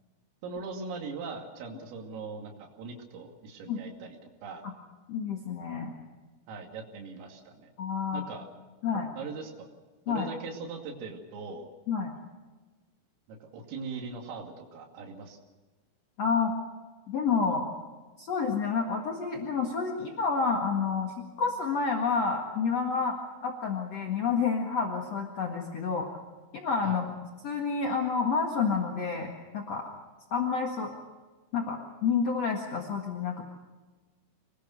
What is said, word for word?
そのローズマリーはちゃんとそのなんかお肉と一緒に焼いたりとか、あ、いいですね。はい、やってみましたね。なんあか、あ、はあれですか、い、それだけは育ててると、い、はい。なんかお気に入りのハーブとかあります？ああ、でも、そうですね。わ私、でも正直今は、あの、引っ越す前は庭があったので、庭でハーブを育てたんですけど、今、あはい。の、普通に、あの、マンションなので、なんか、あんまりそう、なんか、ミントぐらいしか育ててなく